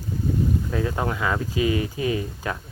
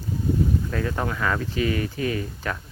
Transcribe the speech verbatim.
เลยจะต้องหาวิธีที่จะ